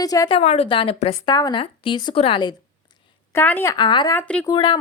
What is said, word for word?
చేత వాడు దాని ప్రస్తావన తీసుకురాలేదు. కానీ ఆ రాత్రి కూడా